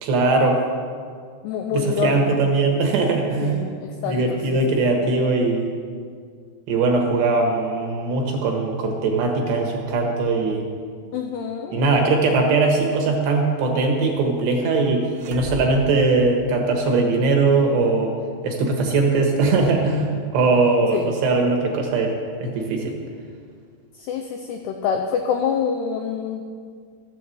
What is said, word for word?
Claro, Mu- Muy, desafiante loco. también, Exacto, divertido, sí. creativo y, y bueno, jugaba mucho con, con temática en sus cantos y, y Ujú. nada, creo que rapear así cosas tan potentes y complejas y, y no solamente cantar sobre dinero o estupefacientes o no sé, Sí. alguna otra cosa es, es difícil. Sí, sí, sí, total. Fue como un